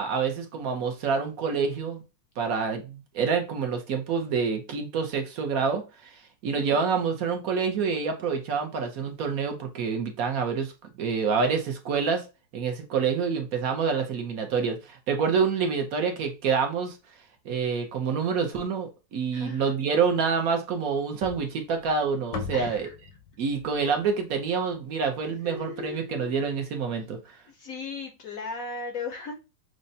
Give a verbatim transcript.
a veces como a mostrar un colegio para, era como en los tiempos de quinto, sexto grado, y nos llevaban a mostrar un colegio y ahí aprovechaban para hacer un torneo porque invitaban a varios, eh, a varias escuelas en ese colegio y empezamos a las eliminatorias. Recuerdo una eliminatoria que quedamos eh, como números uno y nos dieron nada más como un sandwichito a cada uno, o sea, eh, y con el hambre que teníamos, mira, fue el mejor premio que nos dieron en ese momento. Sí, claro.